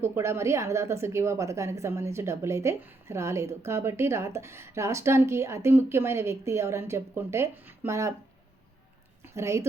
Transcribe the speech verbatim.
కూడా మరి అన్నదాత సుఖీభవ పథకానికి సంబంధించి డబ్బులు అయితే రాలేదు. కాబట్టి రాత రాష్ట్రానికి అతి ముఖ్యమైన వ్యక్తి ఎవరని చెప్పుకుంటే మన రైతు